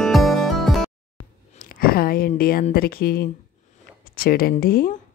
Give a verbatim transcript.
Hi అండి అందరికీ. చూడండి